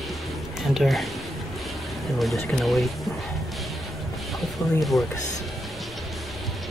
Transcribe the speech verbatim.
enter, and we're just gonna wait. Hopefully it works.